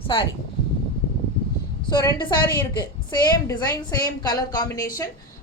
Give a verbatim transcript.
Sorry. So ரெண்டு சாரீ இருக்குது, same design same colour combination.